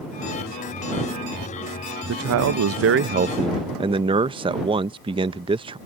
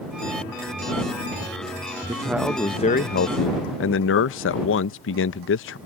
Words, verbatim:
The child was very healthy, and the nurse at once began to discharge